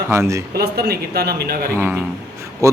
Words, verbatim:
ਹਾਂਜੀ ਪਲਸਤਰ ਨਹੀਂ ਕੀਤਾ ਨਾ ਮੀਨਾਕਾਰੀ ਕੀਤੀ।